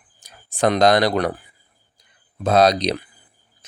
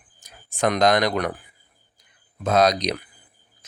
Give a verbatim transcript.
സന്താന ഗുണം, ഭാഗ്യം,